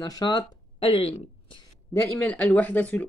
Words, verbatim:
النشاط العلمي. دائما الوحدة